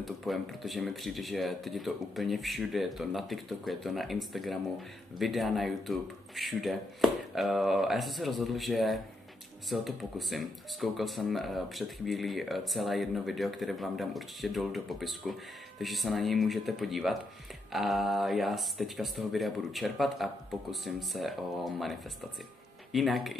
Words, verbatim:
to pojem, protože mi přijde, že teď je to úplně všude, je to na TikToku, je to na Instagramu, videa na YouTube, všude. A já jsem se rozhodl, že se o to pokusím. Zkoukal jsem před chvílí celé jedno video, které vám dám určitě dolů do popisku, takže se na něj můžete podívat. A já teďka z toho videa budu čerpat a pokusím se o manifestaci. Jinak